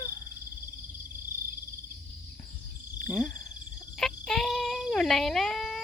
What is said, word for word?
อยู่ไหนนะ